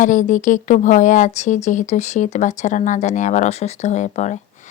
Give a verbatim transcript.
আর এদিকে একটু ভয়ে আছি, যেহেতু শীত, বাচ্চারা না জানে আবার অসুস্থ হয়ে পড়ে।